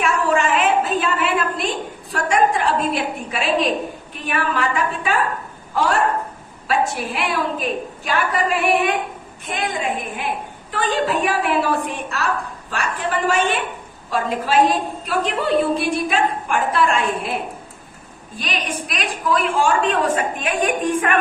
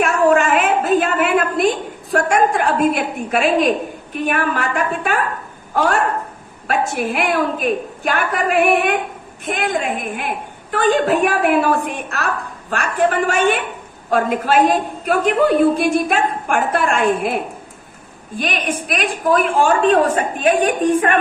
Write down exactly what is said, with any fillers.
क्या हो रहा है, भैया बहन अपनी स्वतंत्र अभिव्यक्ति करेंगे कि यहाँ माता पिता और बच्चे हैं, उनके क्या कर रहे हैं, खेल रहे हैं। तो ये भैया बहनों से आप वाक्य बनवाइए और लिखवाइए, क्योंकि वो यूकेजी तक पढ़कर आए हैं। ये स्टेज कोई और भी हो सकती है, ये तीसरा